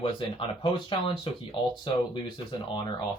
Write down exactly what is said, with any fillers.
was an unopposed challenge, so he also loses an honor off